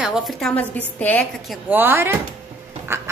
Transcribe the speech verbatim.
Eu vou fritar umas bistecas aqui agora.